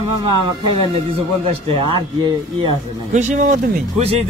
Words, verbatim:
মামা আমার খাইবার না দিছো পঞ্চাশ টাকা আর কি ই আছে না খুশি মামা তুমি খুশি